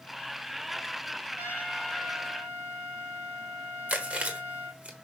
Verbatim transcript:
(no speech)